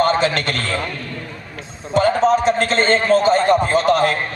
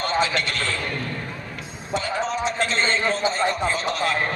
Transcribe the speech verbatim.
पार करने के लिए पलटवार करने के लिए एक मौका ही काफी होता है।